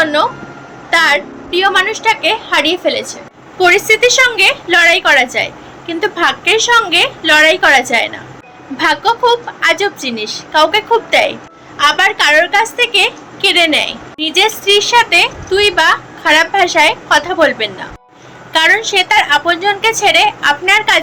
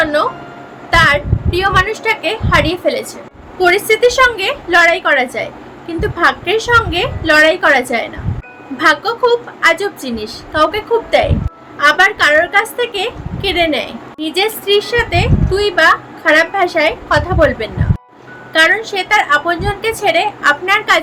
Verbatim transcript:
জন্য তার প্রিয় মানুষটাকে হারিয়ে ফেলেছে। পরিস্থিতির সঙ্গে লড়াই করা যায়, কিন্তু ভাগ্যের সঙ্গে লড়াই করা যায় না। ভাগ্য খুব আজব জিনিস, কাউকে খুব দেয়, আবার কারোর কাছ থেকে কেড়ে নেয়। নিজের স্ত্রীর সাথে তুই বা খারাপ ভাষায় কথা বলবেন না, কারণ সে তার আপনজনকে ছেড়ে আপনার কাছে